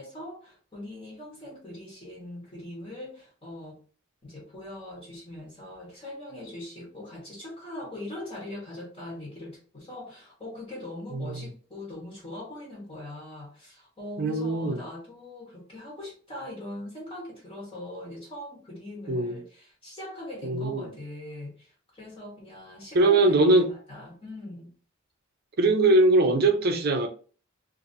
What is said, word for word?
해서 본인이 평생 그리신 그림을 어 인제 보여주시면서 이렇게 설명해 주시고 같이 축하하고 이런 자리를 가졌다는 얘기를 듣고서 어 그게 너무 음. 멋있고 너무 좋아 보이는 거야. 어 그래서 음. '나도 그렇게 하고 싶다.' 이런 생각이 들어서 이제 처음 그림을 음. 시작하게 된 음. 거거든. 그래서 그냥 시간 그러면 날 너는 때마다 음. 그림 그리는 걸 언제부터 시작